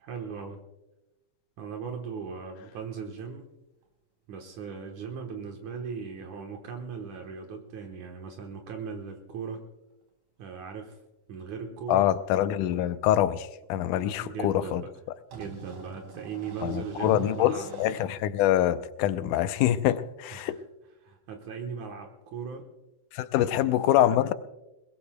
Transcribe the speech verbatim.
حلو أوي. أنا برضو آه، بنزل جيم. بس آه، الجيم بالنسبة لي هو مكمل رياضات تاني، يعني مثلا مكمل للكورة. آه، عارف، من غير اه الكورة. انت راجل كروي. انا ماليش في الكورة جدا خالص بقى. بقى. جدا بقى تلاقيني انا بنزل الكورة دي جيم بص بلعب. اخر حاجة تتكلم معايا فيها. هتلاقيني بلعب كورة. فانت بتحب الكورة عامة؟